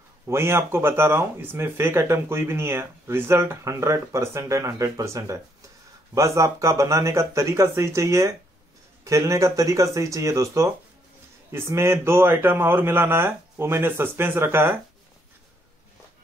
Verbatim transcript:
वही आपको बता रहा हूं, इसमें फेक आइटम कोई भी नहीं है। Result hundred percent and hundred percent है। बस आपका बनाने का तरीका सही चाहिए, खेलने का तरीका सही चाहिए दोस्तों। इसमें दो आइटम और मिलाना है, वो मैंने सस्पेंस रखा है।